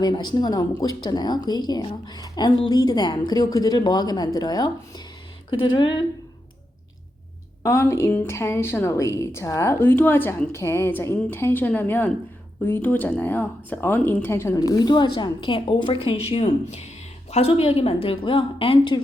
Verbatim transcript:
왜 맛있는 거 나오면 먹고 싶잖아요. 그 얘기예요. And lead them. 그리고 그들을 뭐하게 만들어요? 그들을 unintentionally. 자, 의도하지 않게. 자, intention 하면 의도잖아요. 그래서 unintentionally. 의도하지 않게 overconsume. 과소비하게 만들고요. And to